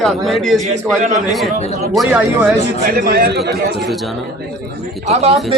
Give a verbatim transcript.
DSP inquiry कर लेंगे, वही आईओ है। जाना